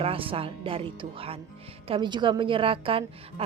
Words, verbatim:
berasal dari Tuhan. Kami juga menyerahkan